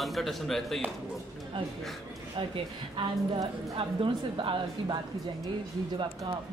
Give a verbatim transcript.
का टशन रहता ही है through out. Okay okay and आप दोनों से की बात की जाएंगे, जब आपका